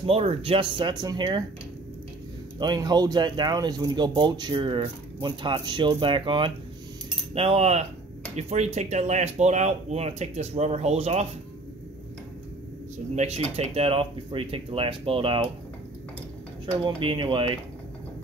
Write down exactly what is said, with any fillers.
Motor just sets in here. The only thing holds that down is when you go bolt your one top shield back on. Now, uh, before you take that last bolt out, we want to take this rubber hose off. So make sure you take that off before you take the last bolt out. Sure it won't be in your way.